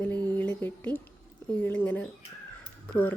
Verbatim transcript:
ഇതിൽ ഈള് കെട്ടി ഈളിങ്ങനെ കോർ